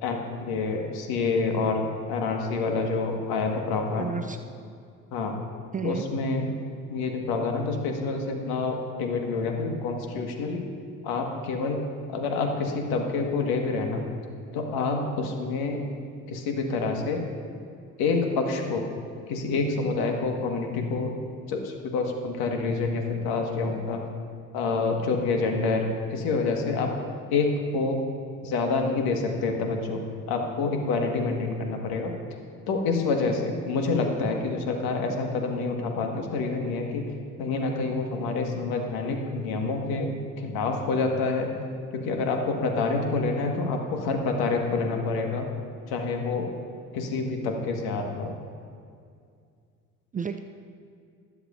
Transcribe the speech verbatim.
ये सीए और एनआरसी वाला जो आया था प्रावधान। आर्ट्स। हाँ, तो हम्म। उसमें ये जो प्रावधान है, तो उसपे इस वजह से इतना डिबेट भी हो गया था कि कॉन्स्टिट्यूशनल आप केवल, अगर आप किसी तबके को ले भी रहे हैं ना, तो आप उसमें किसी भी तरह से एक पक्ष को, किसी एक समुदाय को, कम्युनिटी को, जस्ट बिकॉज उनका रिलीजन या फिर कास्ट या उनका अ, जो भी है जेंडर, किसी वजह से आप एक को ज़्यादा नहीं दे सकते तवज्जो, आपको इक्वालिटी मेंटेन करना पड़ेगा। तो इस वजह से मुझे लगता है कि जो सरकार ऐसा कदम नहीं उठा पाती, उसका रीज़न ये है कि कहीं ना कहीं वो हमारे संवैधानिक नियमों के खिलाफ हो जाता है। क्योंकि अगर आपको प्रताड़ित को लेना है तो आपको हर प्रताड़ित को लेना पड़ेगा, चाहे वो किसी भी तबके से आ रहा हो। लेकिन